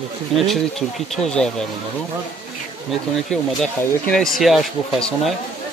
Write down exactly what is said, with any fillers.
اینا چیزی ترکی توز آورده رو میتونه که اومده خریده که نه سیاهش بفصونه